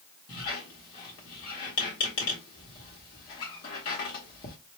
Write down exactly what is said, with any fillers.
(no speech)